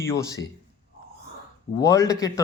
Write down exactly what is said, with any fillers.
PO से world के